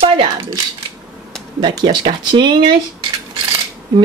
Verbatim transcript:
espalhados. Daqui as cartinhas.